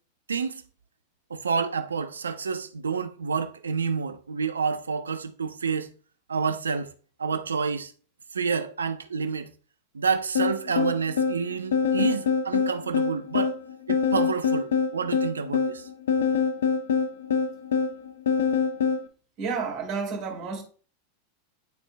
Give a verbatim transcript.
Things fall apart, success don't work anymore. We are focused to face ourselves, our choice, fear and limits. That self-awareness is, is uncomfortable but it's powerful. What do you think about this? Yeah, and also the most